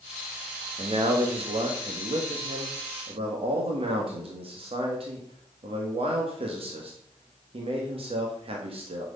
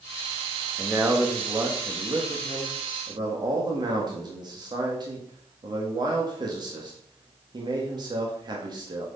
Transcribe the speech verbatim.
And now that his luck had lifted him above all the mountains in the society of a wild physicist, he made himself happy still.